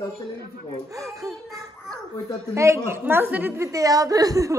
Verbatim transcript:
Hey, machst du das bitte ab?